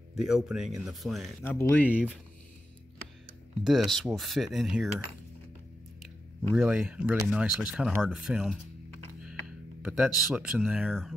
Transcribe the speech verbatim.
the opening in the flame. I believe this will fit in here really, really nicely. It's kind of hard to film, but that slips in there